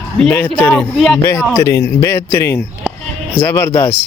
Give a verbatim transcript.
बेहतरीन बेहतरीन बेहतरीन ज़बरदस्त।